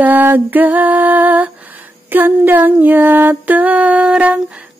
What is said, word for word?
jaga, kandangnya terang,